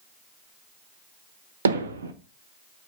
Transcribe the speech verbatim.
(no speech)